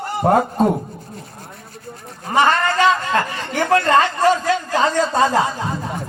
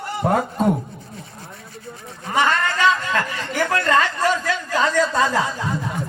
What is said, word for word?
પાક્કું મહારાજા એ પણ રાજકોટ છે તાજા તાજા